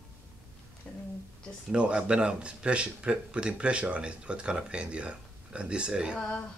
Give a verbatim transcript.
Can you just no, I've been um, pressure, pre putting pressure on it. What kind of pain do you have in this area? Uh,